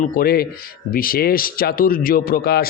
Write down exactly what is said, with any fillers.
করে বিশেষ চাতুর্য প্রকাশ